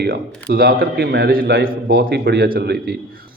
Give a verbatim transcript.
सुधाकर की marriage life बहुत ही बढ़िया चल रही थी।